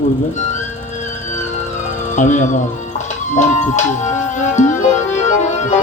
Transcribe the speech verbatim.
বলবেন আমি আমার মন থেকে